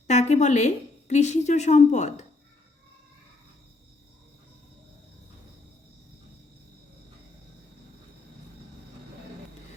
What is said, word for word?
তাকে বলে কৃষিজ সম্পদ।